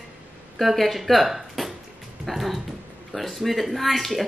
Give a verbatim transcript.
Go Gadget, go. Uh-uh. Got to smooth it nicely.